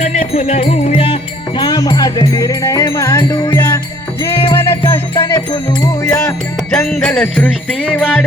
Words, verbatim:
फुलवूया ठाम आज निर्णय मांडूया जीवन कष्टाने फुलवूया जंगल सृष्टी वाढ